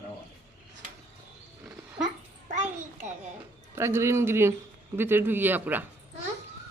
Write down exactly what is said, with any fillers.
पूरा green green भीतर ढुक गया पूरा।